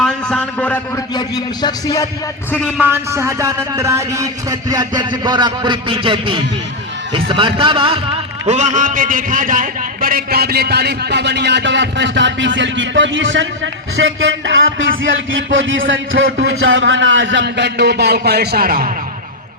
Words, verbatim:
इंसान गोरखपुर की अजीम शख्सियत श्रीमान शहजानंद राय जी क्षेत्रीय अध्यक्ष गोरखपुर बीजेपी। इस मर्तबा वहां पे देखा जाए बड़े काबिल तारीफ पवन यादव फर्स्ट ऑफिशियल की पोजीशन, सेकंड ऑफिशियल की पोजीशन छोटू चौहान आजमगढ़ नो बॉल का इशारा।